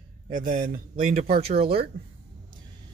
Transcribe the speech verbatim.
And then lane departure alert.